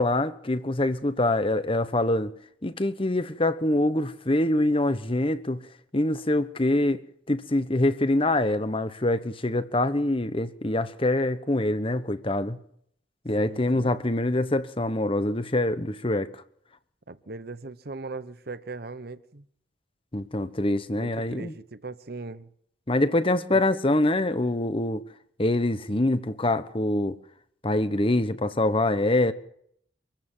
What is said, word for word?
lá que ele consegue escutar ela, ela falando. E quem queria ficar com um ogro feio e nojento e não sei o que, tipo se referindo a ela, mas o Shrek chega tarde e, e acha que é com ele, né, o coitado. E aí temos a primeira decepção amorosa do, Shre do Shrek. A primeira decepção amorosa do Shrek é realmente Então, triste, né? E muito aí... triste. Tipo assim, Mas depois tem a superação, né? O, o- eles indo pro, ca- pro, pra igreja pra salvar ela.